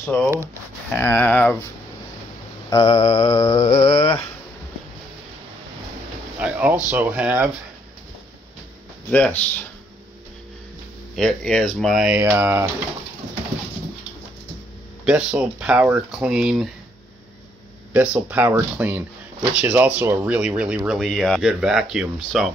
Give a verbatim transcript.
also have uh, I also have this. It is my uh, Bissell Power Clean Bissell Power Clean, which is also a really really really uh, good vacuum. So